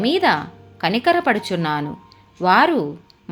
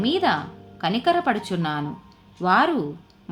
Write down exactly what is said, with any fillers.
మీద కనికరపడుచున్నాను. వారు